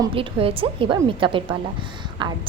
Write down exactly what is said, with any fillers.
Complete হয়েছে, এবার মেকআপের পালা। আর